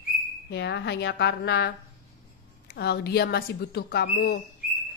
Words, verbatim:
Ya, hanya karena uh, dia masih butuh kamu,